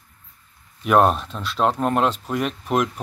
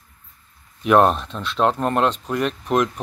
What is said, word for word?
Ja, dann starten wir mal das Projekt Pult.